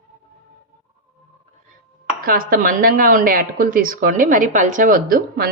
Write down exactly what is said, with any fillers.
కాస్త మందంగా ఉండే అటుకులు తీసుకోండి, మరి పల్చవద్దు.